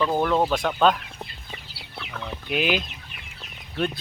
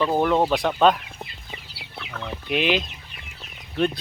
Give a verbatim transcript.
Pangulo ko basa pa. Okay. Good job.